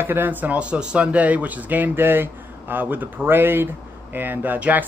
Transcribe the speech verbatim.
Decadence, and also Sunday, which is game day, uh, with the parade, and uh, Jackson